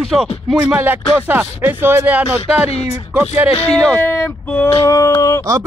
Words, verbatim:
Muy mala cosa, eso es de anotar y copiar estilos. ¡Tiempo!